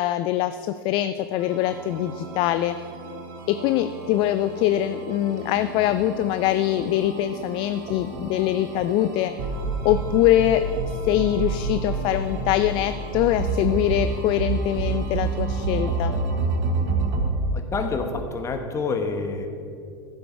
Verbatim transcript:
della sofferenza, tra virgolette, digitale. E quindi ti volevo chiedere, mh, hai poi avuto magari dei ripensamenti, delle ricadute, oppure sei riuscito a fare un taglio netto e a seguire coerentemente la tua scelta? Il taglio l'ho fatto netto e